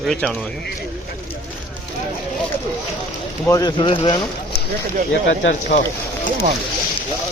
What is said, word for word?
વેચાણું છે સુરેશભાઈ એક હજાર છ